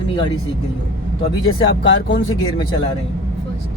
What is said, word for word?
गाड़ी सीख गई हो। तो अभी जैसे आप कार कौन से गियर में चला रहे हैं? फर्स्ट।